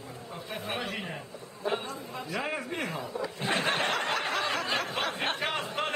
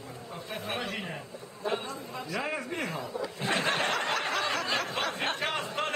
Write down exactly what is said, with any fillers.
Na razie nie. Ja jak zbiegał.